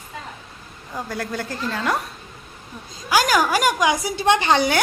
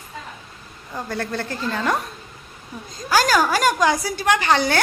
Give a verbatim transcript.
অঁ বেলেগ বেলেগকৈ কিনা ন অঁ ন অঁ ন কোৱাচোন তোমাৰ ভালনে